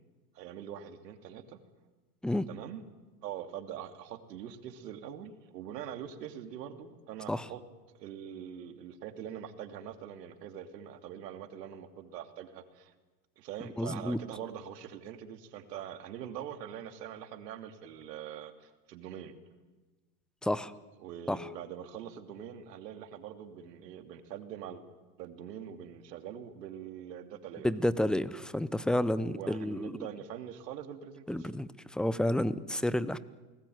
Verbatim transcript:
هيعمل لي واحد اتنين تلاتة إمم. تمام، آه، فأبدأ أ أحُط الuse cases الأول، وبناءً على الuse cases دي برضه أنا صح. هاحُط ال الحاجات اللي أنا محتاجها مثلًا، يعني حاجة زي الفيلم، طَب إيه المعلومات اللي أنا المفروض أحتاجها، فاهم؟ فبعد كده مضبوط. برضه هاخُش في الentities، فأنت هنيجي ندوّر هنلاقي نفسنا اللي إحنا بنعمل في ال في الdomain. صح، صح. وبعد ما نخلّص الdomain هنلاقي اللي إحنا برضه بن إيه، بنخدِّم على الdomain وبنشغّله بالdata layer. بالdata layer، فأنت فعلًا ال وهنبدأ نفنِّش خالص بالpresentation. الpresentation، فهو فعلًا سر الأح